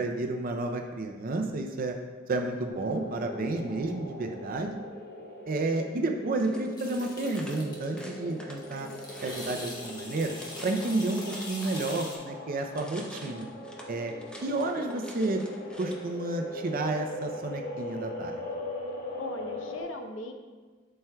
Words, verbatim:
vai vir uma nova criança, isso é, isso é muito bom, parabéns mesmo, de verdade. É, e depois eu queria te fazer uma pergunta, antes de tentar te ajudar de alguma maneira, para entender um pouquinho melhor, né, que é a sua rotina. É, que horas você costuma tirar essa sonequinha da tarde? Olha, geralmente